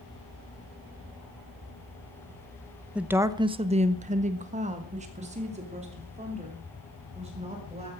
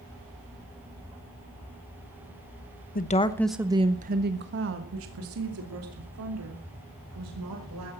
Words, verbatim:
The darkness of the impending cloud which precedes a burst of thunder was not black